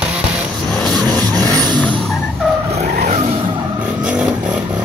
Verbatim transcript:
(no speech)